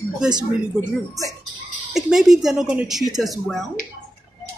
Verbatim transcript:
place really good roots. Like maybe they're not going to treat us well,